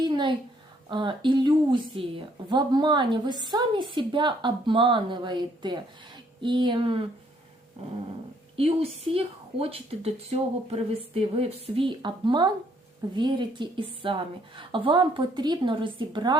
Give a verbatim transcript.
э, иллюзии, в обмане. Вы сами себя обманываете. І, і усіх хочете до цього привести. Ви в свій обман вірите і самі. Вам потрібно розібрати